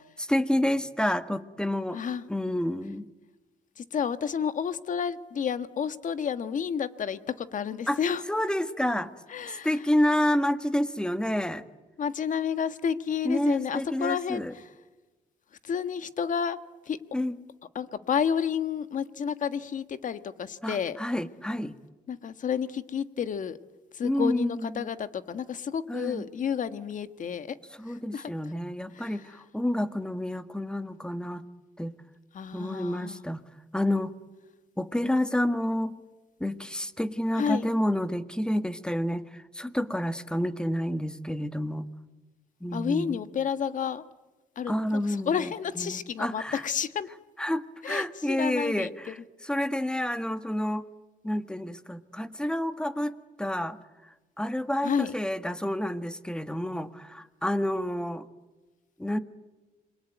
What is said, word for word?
素敵でした、とっても。あ、うん。実は私もオーストラリアの、オーストリアのウィーンだったら行ったことあるんですあ、よ。そうですか。素敵な街ですよね。街並みが素敵ですねえ、よ素ね。あそ敵こでら辺、す。普通に人がピ、おうん。なんかバイオリン街中で弾いてたりとかしあ、て、はい、はい。なんかそれに聞き入ってるう通行人の方ん。々とか、なんかすごはい。く優雅に見えて、そうですよね。やっぱり音楽の都なのかなって思いましあた。あの、オペラ座も歴史的あ、なはい。建物で綺麗でしたよね。外からしか見てないんですけれども。うあ、ウィーンにオん。ペラ座がある、あなんかそこら辺の知の、識があ、全く知らない、い知えらいないえいでえ。言ってる。それでね、あの、その、なんていうんですか、カツラをかぶったアルバイはトい。生だそうなんですけれども、あの、な、